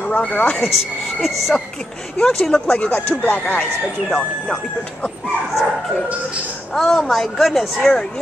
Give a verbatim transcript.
around her eyes. It's so cute. You actually look like you got two black eyes, but you don't. No, you don't. It's so cute. Oh my goodness, you're...